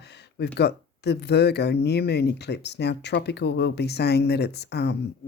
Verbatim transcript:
we've got the Virgo new moon eclipse. Now, Tropical will be saying that it's um,